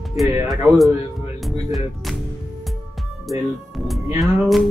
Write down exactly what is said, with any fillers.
Que acabo de ver el Twitter del cuñado